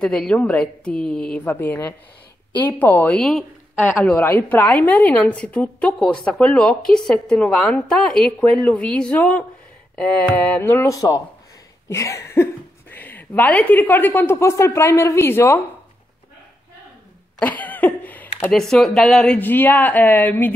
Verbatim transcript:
degli ombretti va bene. E poi eh, allora il primer innanzitutto costa quello occhi sette e novanta e quello viso eh, non lo so. Vale, ti ricordi quanto costa il primer viso? Adesso dalla regia eh, mi